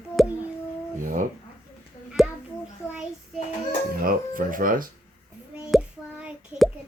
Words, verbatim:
Yep. Apple slices. Yep. French fries. French fry, chicken